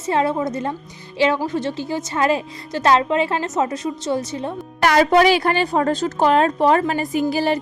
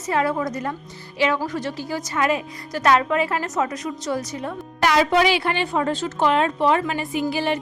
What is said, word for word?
শেয়ারও করে দিলাম, এরকম সুযোগ কি কেউ ছাড়ে। তো তারপর এখানে ফটোশ্যুট চলছিল, তারপরে এখানে ফটোশ্যুট করার পর মানে সিঙ্গেল আর